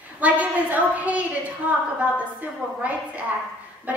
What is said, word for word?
Like it was okay to talk about the Civil Rights Act, but